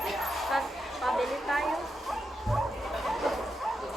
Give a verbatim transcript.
Pabili tayo.